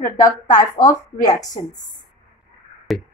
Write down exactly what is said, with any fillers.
product type of reactions.